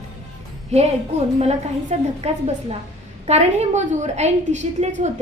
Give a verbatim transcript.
हे ऐकून मला काहीसा धक्काच बसला, कारण हे मजूर ऐन तिशीतलेच होते.